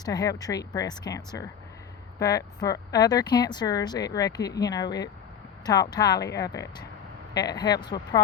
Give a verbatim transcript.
to help treat breast cancer. But for other cancers, it rec- you know, it talked highly of it. It helps with